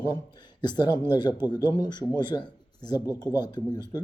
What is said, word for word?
Інстаграм мене вже повідомив, що може заблокувати мою сторінку.